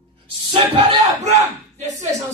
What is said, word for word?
Séparer Abraham de ses